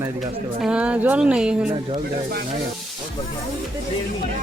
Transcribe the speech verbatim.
জল নেই, জল